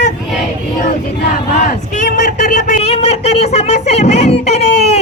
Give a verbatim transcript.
scheme వర్కర్లపై scheme వర్కర్ల సమస్యలు వెంటనే